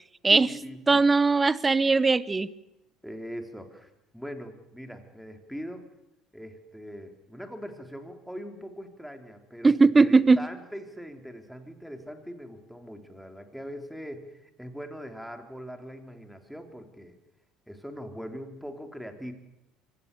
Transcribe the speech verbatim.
Sí, sí, Esto sí. no va a salir de aquí. Eso. Bueno, mira, me despido. Este, una conversación hoy un poco extraña, pero interesante y se- interesante, interesante y me gustó mucho. La verdad que a veces es bueno dejar volar la imaginación porque eso nos vuelve un poco creativos.